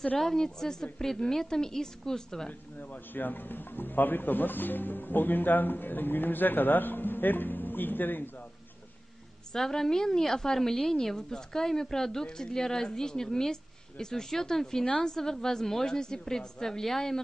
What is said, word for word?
sravnится с предметом искусства. Başlayan fabrikamız o günden günümüze kadar hep ilklere imza atmıştır. Современные оформления выпускаемой продукции для различных мест и с учетом финансовых возможностей, представляемых